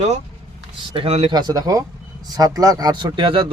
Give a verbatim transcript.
এখানে লেখা আছে দেখো সাত লাখ আটষট্টি হাজার